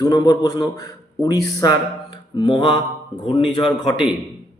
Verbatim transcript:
দু নম্বর প্রশ্ন, উড়িষ্যার মহা ঘূর্ণিঝড় ঘটে